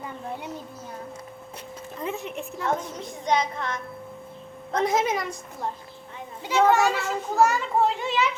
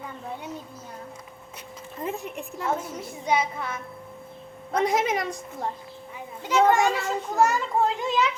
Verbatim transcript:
Ben böyle miydim ya? Arkadaşlar eskiden alışmışız Erkan. Bana hemen alıştılar. Aynen. Bir de kardeşim kulağını koyduğu yer